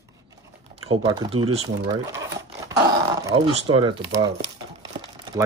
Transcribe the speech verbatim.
Hope I could do this one right. I always start at the bottom.